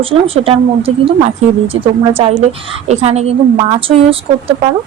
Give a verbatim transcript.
করছিলাম সেটার মধ্যে কিন্তু মাখিয়ে দিয়েছি। তোমরা চাইলে এখানে কিন্তু মাছও ইউজ করতে পারো।